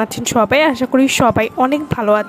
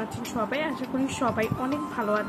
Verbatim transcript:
আছেন সবাই, আশা করি সবাই অনেক ভালো আছেন।